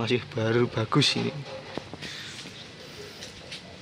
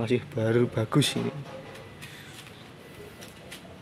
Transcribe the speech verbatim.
Masih baru bagus ini.